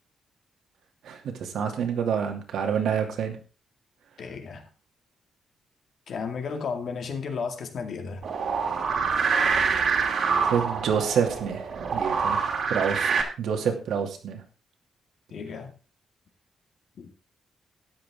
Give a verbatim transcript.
अच्छा, सांस लेने के दौरान कार्बन डाइऑक्साइड। ठीक है। केमिकल कॉम्बिनेशन के लॉस किसने दिए थे? तो जोसेफ ने दिए थे, प्राउस, जोसेफ प्राउस ने। ठीक है।